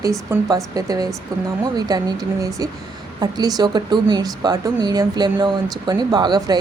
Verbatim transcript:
Tea spoon పసుపు అయితే వేసుకుందాము. వీటన్నిటిని వేసి అట్లీస్ట్ ఒక టూ మినిట్స్ పాటు మీడియం ఫ్లేమ్లో ఉంచుకొని బాగా ఫ్రై